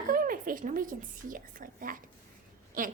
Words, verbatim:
Covering my face, nobody can see us like that. And